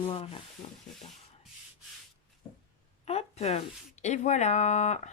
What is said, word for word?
noir là, comment c'est pas. Hop, et voilà.